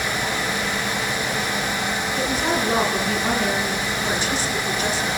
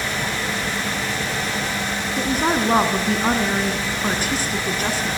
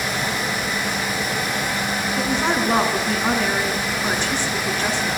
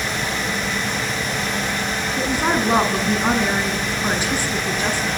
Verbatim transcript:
It was our love of the unerring, artistic adjustment.